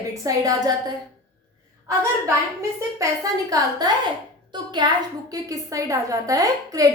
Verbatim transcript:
Debit side आ जाता है। अगर बैंक में से पैसा निकालता है तो कैश बुक के किस साइड आ जाता है? क्रेडिट